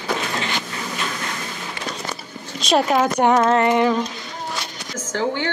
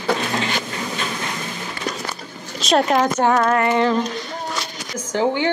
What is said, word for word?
Checkout time. It's so weird.